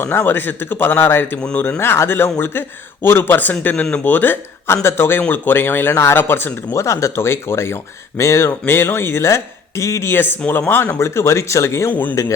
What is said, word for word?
சொன்னால் வருஷத்துக்கு பதினாறாயிரத்தி முந்நூறுன்னா அதில் உங்களுக்கு ஒரு பர்சன்ட்டுன்னும் போது அந்த தொகை உங்களுக்கு குறையும், இல்லைன்னா அரை பர்சன்ட்னும் போது அந்த தொகை குறையும். மேலும் மேலும் இதில் டிடிஎஸ் மூலமாக நம்மளுக்கு வரிச்சலுகையும் உண்டுங்க.